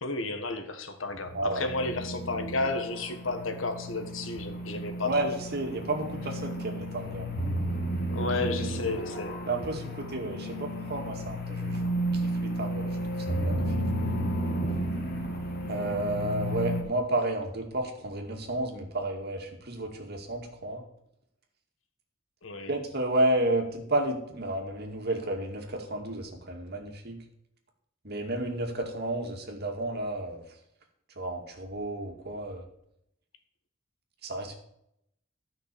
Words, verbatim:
Oui, oui, il y en a les versions Targa. Après, moi, les versions Targa, je suis pas d'accord là-dessus. J'aimais pas. Ouais, je sais, il n'y a pas beaucoup de personnes qui aiment les Targa. Ouais, je sais, je sais. Un peu sur le côté, ouais. Je sais pas pourquoi, moi, ça je kiffe les Targa, je trouve ça magnifique. Euh, ouais, moi, pareil, en deux portes, je prendrais le neuf cent onze, mais pareil, ouais, je suis plus voiture récente, je crois. Oui. Peut-être, euh, ouais, euh, peut-être pas les. Non, même les nouvelles, quand même, les neuf quatre-vingt-douze, elles sont quand même magnifiques. Mais même une neuf quatre-vingt-onze, celle d'avant, là, euh, tu vois, en turbo ou quoi, euh, ça reste